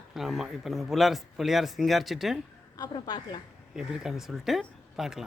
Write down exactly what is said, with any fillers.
ஆமாம், இப்போ நம்ம புள்ளார் புள்ளியார் சிங்காரிச்சிட்டு அப்புறம் பார்க்கலாம் எப்படி இருக்கான்னு சொல்லிட்டு பார்க்கலாம்.